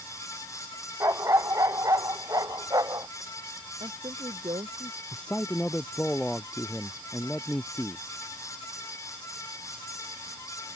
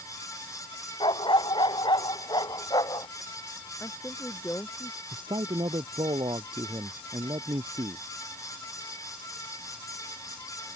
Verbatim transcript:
I'm simply going to recite another prologue to him, and let me see.